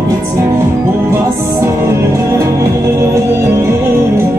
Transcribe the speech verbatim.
빛을 뽑았어.